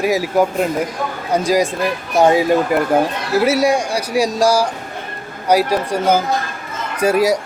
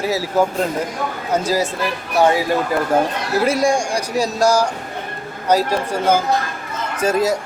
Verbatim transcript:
Helicopter ഉണ്ട്, അഞ്ച് വയസ്സിന് താഴെയുള്ള കുട്ടികൾക്കാണ്. ഇവിടെ ഇല്ല ആക്ച്വലി എല്ലാ ഐറ്റംസും ചെറിയ